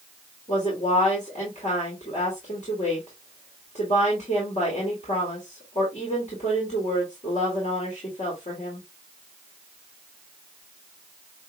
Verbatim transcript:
Was it wise and kind to ask him to wait, to bind him by any promise, or even to put into words the love and honor she felt for him?